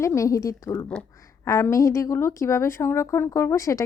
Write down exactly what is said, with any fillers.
মেহেদি তুলব। আর মেহেদিগুলো কিভাবে সংরক্ষণ করব সেটা